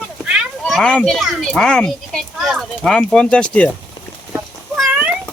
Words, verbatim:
আম আম আম পঞ্চাশ টাকা